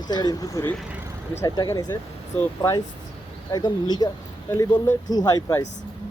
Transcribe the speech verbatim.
টাকার MP three ষাট টাকা নিয়েছে। সো প্রাইস একদম লিগালি বললে টু হাই প্রাইস,